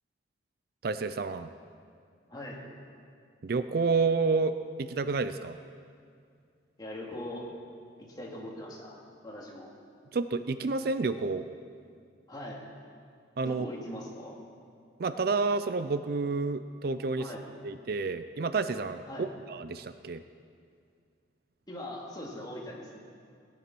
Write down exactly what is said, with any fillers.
大成さん、旅行行きたくないですか？いや、旅行行きたいと思ってました。私も。ちょっと行きません旅行。はい。あの、どこ行きますか？まあ、ただ、その僕、東京に住んはい。でいて、今、大成さん、大はい。阪でしたっけ？今、そうですね、大分に住んでる。